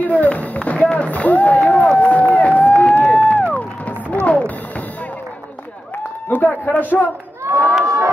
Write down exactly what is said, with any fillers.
Как сука, снег, снег, смоук. Ну как, хорошо?